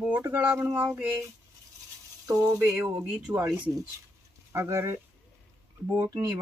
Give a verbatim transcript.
Boat गला बनवाओगे तो बे होगी चौवालीस इंच। अगर बोट नहीं